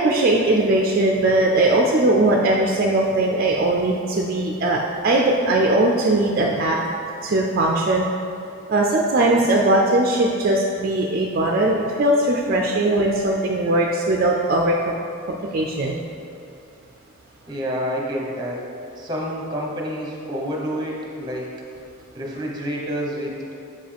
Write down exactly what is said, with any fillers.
appreciate innovation, but I also don't want every single thing I own need to be uh, I I own to need an app to function. Uh, sometimes a button should just be a button. It feels refreshing when something works without overcomplication. Yeah, I get that. Some companies overdo it, like refrigerators with